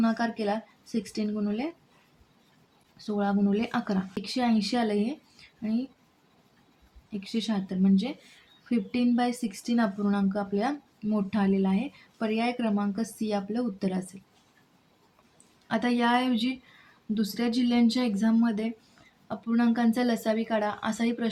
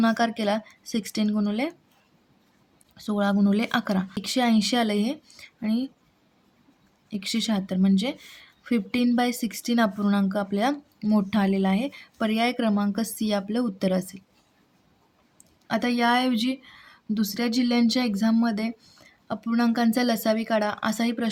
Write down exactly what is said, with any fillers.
गुणाकार केला सिक्स्टीन गुणुले सोळा गुणुले अकरा एकशे ऐंशी आलं हे आणि एकशे शहात्तर म्हणजे फिफ्टीन बाय सिक्स्टीन अपूर्णांक आपल्याला मोठा आलेला आहे. पर्याय क्रमांक सी आपलं उत्तर असेल. आता याऐवजी दुसऱ्या जिल्ह्यांच्या एक्झाममध्ये अपूर्णांकांचा लसावी काढा असाही प्रश्न